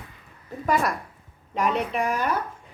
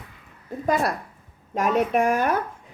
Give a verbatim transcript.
ഇത് പറ ലാലേട്ടാ.